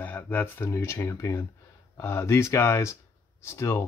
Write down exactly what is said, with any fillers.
That. That's the new champion. Uh, these guys still